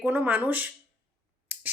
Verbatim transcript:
কোনো মানুষ